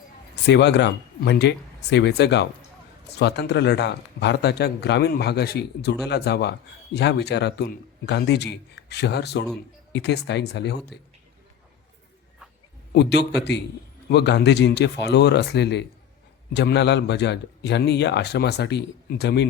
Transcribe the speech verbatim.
सेवाग्राम म्हणजे सेवेचं गाव. स्वातंत्र्य लढा भारताच्या ग्रामीण भागाशी जोडला जावा ह्या विचारातून गांधीजी शहर सोडून इथे स्थायिक झाले होते. उद्योगपती व गांधीजींचे फॉलोअर असलेले जमनालाल बजाज यांनी या आश्रमासाठी जमीन